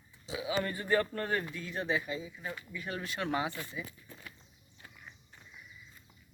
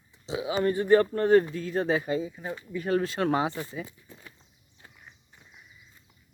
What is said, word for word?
আমি যদি আপনাদের দিঘিটা দেখাই, এখানে বিশাল বিশাল মাছ আছে।